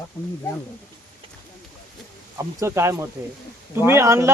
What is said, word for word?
आमचं काय मत आहे, तुम्ही आणला